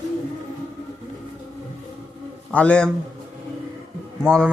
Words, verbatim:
আলেম মাওলানা